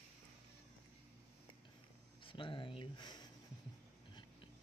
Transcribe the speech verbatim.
Smile.